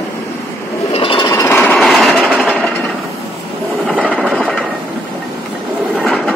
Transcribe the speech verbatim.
(no speech)